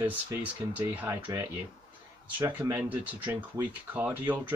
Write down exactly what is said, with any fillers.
as these can dehydrate you. It's recommended to drink weak cordial drinks.